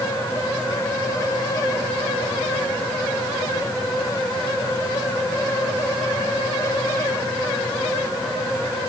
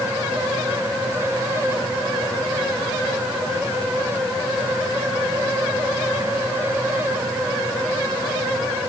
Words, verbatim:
(no speech)